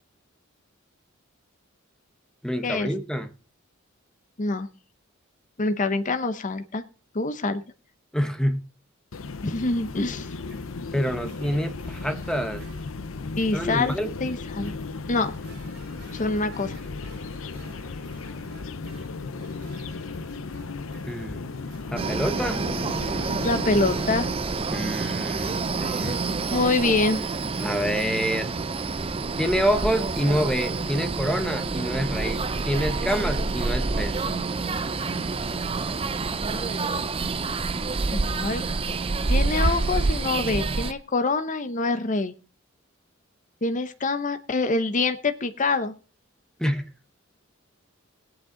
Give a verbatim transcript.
Brinca, ¿Qué es? brinca. No. Brinca, brinca, no salta. Tú salta. Pero no tiene patas. ¿Es Y un salta animal? y salta. No, son una cosa. Mm, ¿La pelota? La pelota. Mm, no sé. Muy bien. A ver. Tiene ojos y no ve. Tiene corona y no es rey. Tiene escamas y no es pez. Ay, tiene ojos y no ve. Tiene corona y no es rey. Tiene escamas. eh, el diente picado.